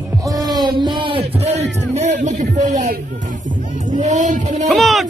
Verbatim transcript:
Oh, my, Terry Tennant looking for that one coming out. Come on,